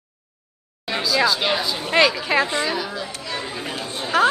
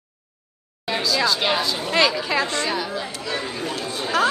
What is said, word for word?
Yeah. Hey, Catherine. Hi.